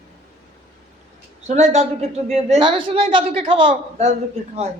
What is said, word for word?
সোনাই দাদুকে একটু দিয়ে দে। আরে সোনাই দাদুকে খাওয়াও, দাদুকে খাওয়াই।